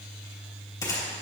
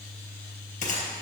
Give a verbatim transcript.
(no speech)